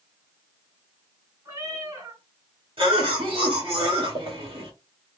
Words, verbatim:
(no speech)